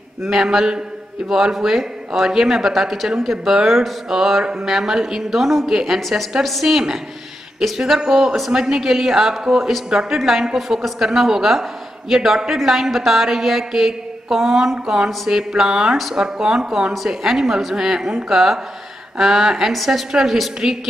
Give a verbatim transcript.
Mammal evolve हुए। और ये मैं बताती चलूँ कि बर्ड्स और मैमल इन दोनों के एंसेस्टर सेम है। इस फिगर को समझने के लिए आपको इस डॉटेड लाइन को फोकस करना होगा। ये डॉटेड लाइन बता रही है कि कौन कौन से प्लांट्स और कौन कौन से एनिमल्स जो हैं उनका एंसेस्ट्रल हिस्ट्री